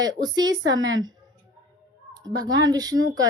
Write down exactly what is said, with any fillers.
उसी समय भगवान विष्णु का